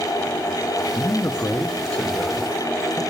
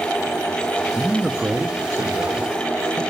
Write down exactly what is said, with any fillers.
I'm afraid, said Harry.